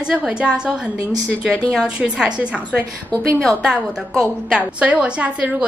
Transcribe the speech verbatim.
但是回家的时候很临时决定要去菜市场，所以我并没有带我的购物袋，所以我下次如果